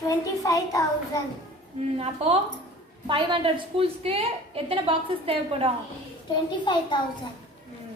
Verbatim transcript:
twenty-five thousand. ம் அப்போ five hundred ஸ்கூல்ஸ்க்கு எத்தனை பாக்ஸஸ் தேவைப்படும்? twenty-five thousand.